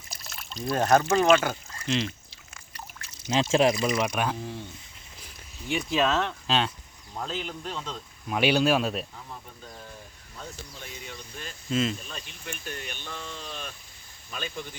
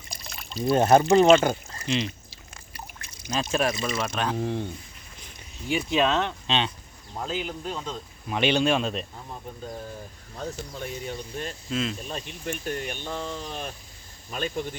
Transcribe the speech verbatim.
இது herbal water. ம் natural herbal வாட்டரா? ம் இயற்கையாக மலையிலேருந்து வந்தது. மலையிலேருந்தே வந்தது. ஆமாம். இப்போ இந்த மாதேசன் மலை ஏரியாவிலேருந்து எல்லா ஹில் பெல்ட்டு எல்லா மலைப்பகுதி